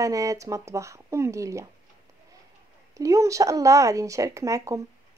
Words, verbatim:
قناة مطبخ أم ليليا. اليوم إن شاء الله غادي نشارك معكم